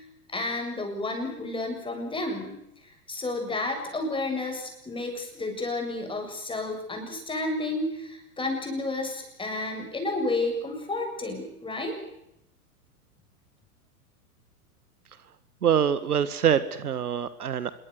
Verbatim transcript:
and the one who learn from them. So that awareness makes the journey of self understanding continuous and, in a way, comforting, right? Well, well said. Uh, and